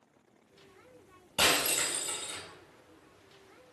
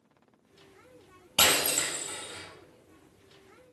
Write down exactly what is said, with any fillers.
(no speech)